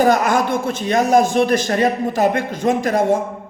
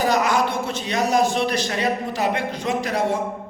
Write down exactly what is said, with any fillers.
احد کو چې یا الله زو د شریعت مطابق ژوند تراوه